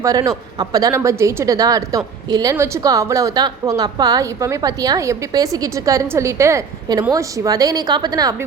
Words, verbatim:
வரணும். அப்போதான் நம்ம ஜெயிச்சுட்டு தான் அர்த்தம். இல்லைன்னு வச்சுக்கோ அவ்வளவுதான். உங்கள் அப்பா இப்போமே பார்த்தியா எப்படி பேசிக்கிட்டு இருக்காருன்னு சொல்லிட்டு என்னமோ சிவாதே என்னை காப்பாற்றினா அப்படி